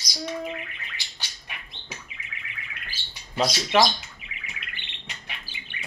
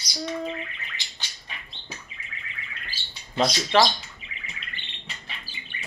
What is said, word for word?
Masuk kah?